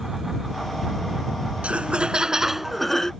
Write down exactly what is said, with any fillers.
(no speech)